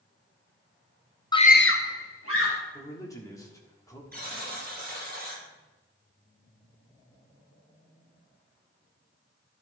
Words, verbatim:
A religionist cl-